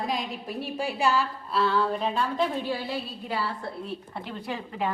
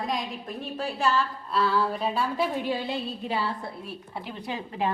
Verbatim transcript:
അതിനായിട്ട് ഇപ്പം ഇനിയിപ്പോൾ ഇത് ആ രണ്ടാമത്തെ വീഡിയോയിൽ ഈ ഗ്രാസ് ഈ ആർട്ടിഫിഷ്യൽ ഗ്രാസ്